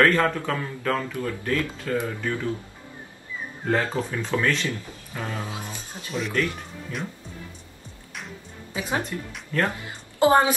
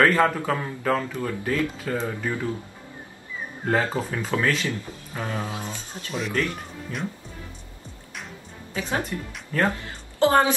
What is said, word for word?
Very hard to come down to a date uh, due to lack of information uh, for a date, you know. Next one? That's it. Yeah. Oh, I'm